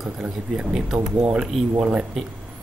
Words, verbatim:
ก็กำลังเฮ็ดเวียกนี่ตัว wall e wallet นี่